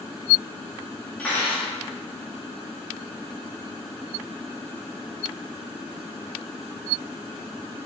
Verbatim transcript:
(no speech)